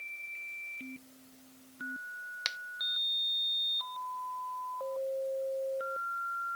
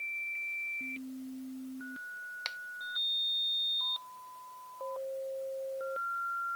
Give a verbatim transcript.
(no speech)